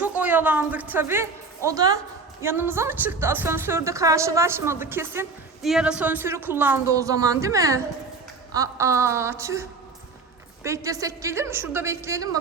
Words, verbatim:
Çok oyalandık tabii. O da yanımıza mı çıktı? Asansörde karşılaşmadı kesin. Diğer asansörü kullandı o zaman değil mi? Aa, tüh. Beklesek gelir mi? Şurada bekleyelim bakalım.